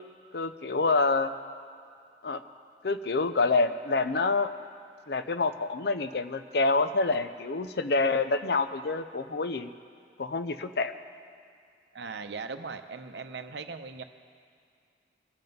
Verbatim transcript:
cứ kiểu uh, uh, cứ kiểu gọi là làm nó làm cái mâu thuẫn nó ngày càng lên cao á, thế là kiểu sinh ra đánh nhau thôi chứ cũng không có gì, cũng không gì phức tạp. À dạ đúng rồi, em em em thấy cái nguyên nhân